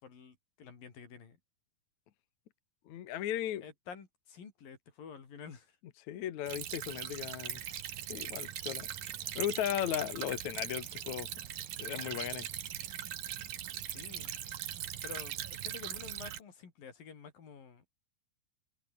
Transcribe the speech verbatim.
por el, el ambiente que tiene. A mí es tan simple este juego al final. Sí, la vista isométrica sí, igual. Chora. Me gusta la, los escenarios de este juego. Eran muy bacanes. Sí, pero fíjate que el uno es más como simple, así que es más como